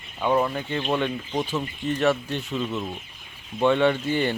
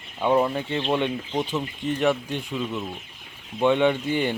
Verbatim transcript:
আবার অনেকেই বলেন প্রথম কি জাত দিয়ে শুরু করব, ব্রয়লার দিয়ে